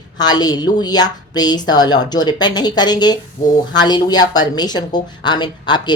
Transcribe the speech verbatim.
Hallelujah, praise the Lord. जो repent नहीं करेंगे वो हालेलुया परमेश्वर को आमीन आपके